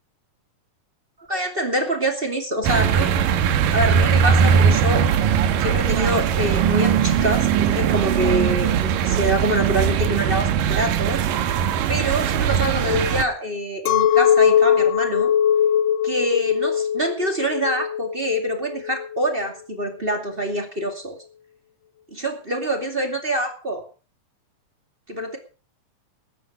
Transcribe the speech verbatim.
Nunca voy a entender por qué hacen eso. O sea, no. A ver, no me pasa porque yo siempre he tenido eh, novias chicas, ¿viste? Como que se da como naturalmente que no lavas los platos. Pero yo me pasaba cuando vivía eh, en mi casa y estaba mi hermano, que no, no entiendo si no les da asco o qué, pero pueden dejar horas, tipo, los platos ahí asquerosos. Y yo lo único que pienso es, ¿no te da asco? Tipo, no te...